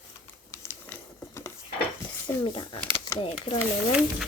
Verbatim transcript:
됐습니다. 네, 그러면은